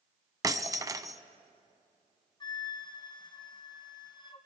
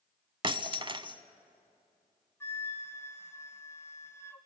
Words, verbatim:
(no speech)